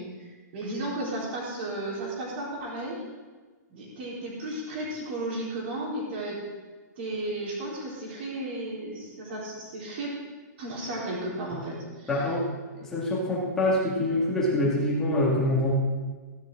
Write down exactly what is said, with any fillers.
mais disons que ça se passe, ça se passe pas pareil. T'es, t'es plus prêt psychologiquement et t'es, t'es, je pense que c'est fait, ça, ça, c'est fait pour ça quelque part en fait. Par contre, ça me surprend pas ce que tu dis non plus parce que bah, typiquement, euh, comme on